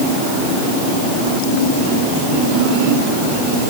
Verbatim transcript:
(no speech)